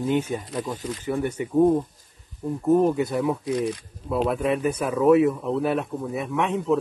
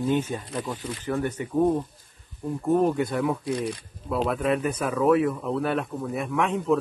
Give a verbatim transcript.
Inicia la construcción de este cubo, un cubo que sabemos que bueno, va a traer desarrollo a una de las comunidades más importantes